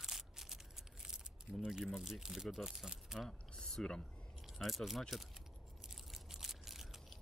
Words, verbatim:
Многие могли догадаться, а с сыром. А это значит